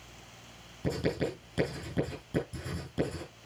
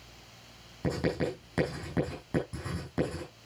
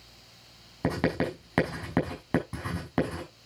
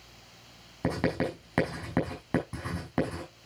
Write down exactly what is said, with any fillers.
(no speech)